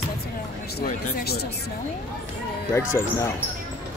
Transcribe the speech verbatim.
That's what I don't understand. Wait, is there still snowing? Greg says no.